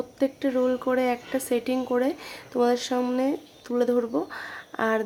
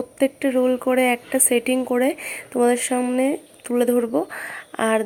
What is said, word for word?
প্রত্যেকটা রোল করে একটা সেটিং করে তোমাদের সামনে তুলে ধরবো। আর